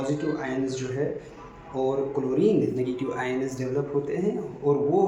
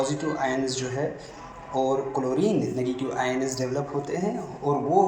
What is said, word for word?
positive ions जो है और क्लोरीन नेगेटिव आयन्स डेवलप होते हैं और वो